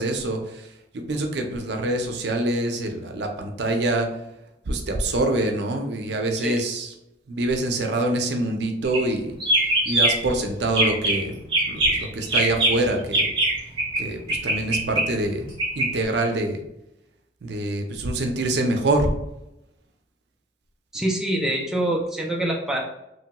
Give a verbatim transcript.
eso. Yo pienso que pues las redes sociales, el, la pantalla, pues te absorbe, ¿no? Y a veces sí. vives encerrado en ese mundito y, y das por sentado lo que, lo que está ahí afuera, que, que pues también es parte de, integral de, de pues, un sentirse mejor. Sí, sí, de hecho, siento que las, pa